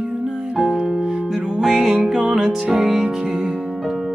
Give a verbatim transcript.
united, that we ain't gonna take it.